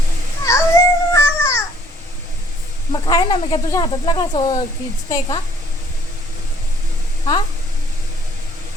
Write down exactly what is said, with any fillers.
मग काय ना, मी काय तुझ्या हातातला घास खिचते का? हा